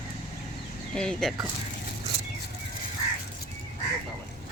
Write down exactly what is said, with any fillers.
এই দেখো